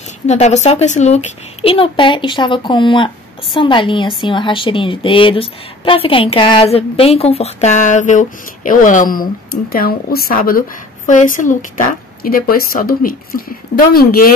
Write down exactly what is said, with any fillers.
Então, tava só com esse look. E no pé estava com uma sandalinha assim, uma rasteirinha de dedos, pra ficar em casa, bem confortável. Eu amo. Então, o sábado foi esse look, tá? E depois só dormir. Dominguei.